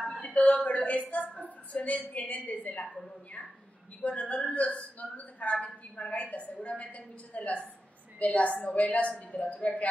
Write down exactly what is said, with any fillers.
y todo, pero estas construcciones vienen desde la colonia. Y bueno, no nos, no nos dejará mentir Margarita, seguramente muchas de las, de las novelas o literatura que